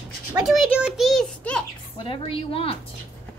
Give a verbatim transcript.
What do we do with these sticks? Whatever you want.